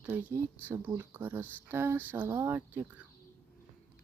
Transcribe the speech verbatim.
стоїть, цибулька росте, салатик.